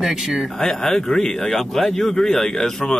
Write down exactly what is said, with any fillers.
next year. I, I agree. Like, I'm glad you agree. Like, as from a